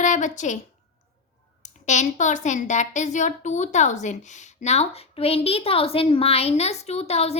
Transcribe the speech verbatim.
रहा है बच्चे? Ten percent, that is your two thousand. Now twenty thousand minus two thousand